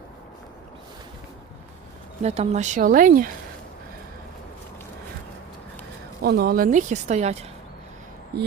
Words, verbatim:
Де там наші олені? Воно оленихи стоять.